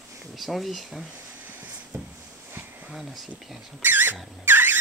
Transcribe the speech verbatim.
Ils sont vifs, hein. Voilà, c'est bien, ils sont plus calmes.